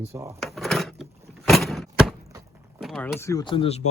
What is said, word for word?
Saw. All right, let's see what's in this box.